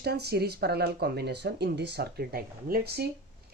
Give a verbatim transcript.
resistance series parallel combination in this circuit diagram. Let's see.